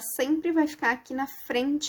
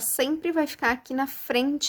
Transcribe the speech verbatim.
sempre vai ficar aqui na frente